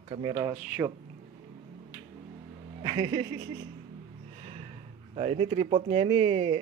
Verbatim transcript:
kamera shoot. Nah, ini tripodnya ini